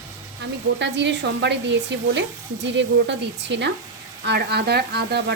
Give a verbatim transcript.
আমি গোটা জিরে সোমবারে দিয়েছি বলে জিরে গুঁড়োটা দিচ্ছি না, আর আদা আদা বা